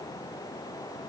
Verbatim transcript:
(no speech)